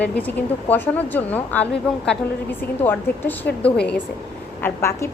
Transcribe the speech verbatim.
বিচি কিন্তু কষানোর জন্য আলু এবং কাঁঠালের বিচি কিন্তু অর্ধেকটা সেদ্ধ হয়ে গেছে, আর বাকি